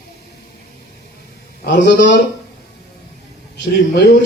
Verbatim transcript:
अर्जदार श्री मयूर